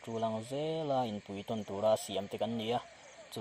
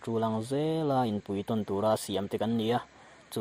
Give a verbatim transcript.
chu lang zela in pui ton tura siam te kan nia.